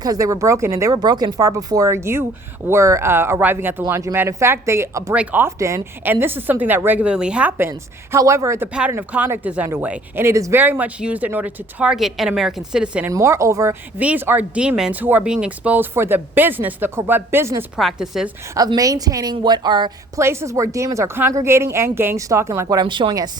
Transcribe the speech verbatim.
because they were broken, and they were broken far before you were uh, arriving at the laundromat. In fact, they break often, and this is something that regularly happens. However, the pattern of conduct is underway, and it is very much used in order to target an American citizen. And moreover, these are demons who are being exposed for the business, the corrupt business practices of maintaining what are places where demons are congregating and gang stalking, like what I'm showing at